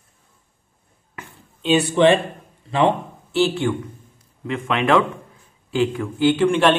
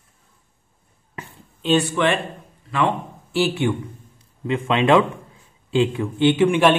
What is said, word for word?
a square, now a cube, we find out a cube. a cube निकालेंगे